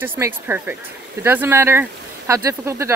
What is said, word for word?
just makes perfect. It doesn't matter how difficult the